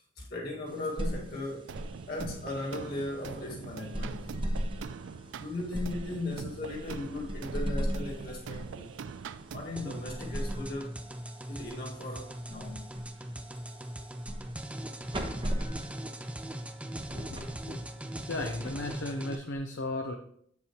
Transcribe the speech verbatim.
Spreading across the sector adds another layer of risk management. Do you think it is necessary to include international investment too? Or in domestic exposure is enough for now? Yeah, international investments are